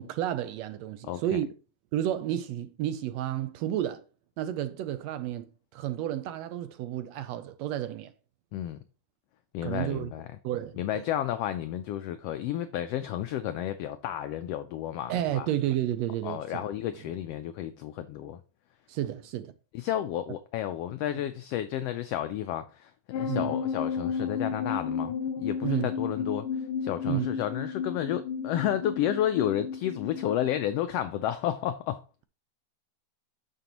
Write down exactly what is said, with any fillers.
club 一样的东西。Okay. 所以，比如说你喜你喜欢徒步的，那这个这个 club 里面很多人，大家都是徒步爱好者，都在这里面。嗯，明白明白，明白。这样的话，你们就是可以，因为本身城市可能也比较大，人比较多嘛。哎，对对对对对对对。哦，然后一个群里面就可以组很多。是的，是的。你像我我哎呀，我们在这些真的是小地方。小小城市，在加拿大的嘛，也不是在多伦多，小城市，小城市根本就、呃、都别说有人踢足球了，连人都看不到。